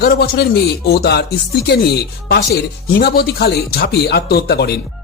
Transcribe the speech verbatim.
এগারো বছরের মেয়ে ও তার স্ত্রীকে নিয়ে পাশের হিমাবতী খালে ঝাঁপিয়ে আত্মহত্যা করেন।